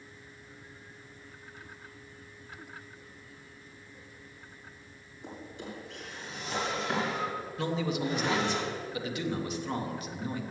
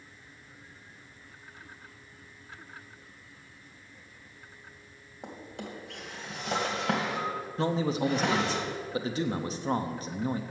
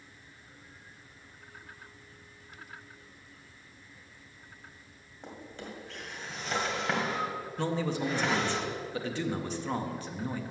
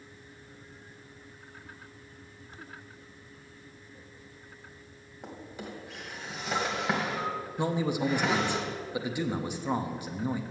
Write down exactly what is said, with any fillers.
Not only was almost empty, but the Duma was thronged with annoyed